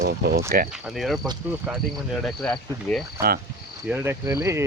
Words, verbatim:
Okay. ಒಂದು ಎರಡು first starting ಒಂದು ಎರಡು ಎಕರೆ ಹಾಕ್ತಿದ್ವಿ. ಹಾಂ, ಎರಡು ಎಕರೆಲಿ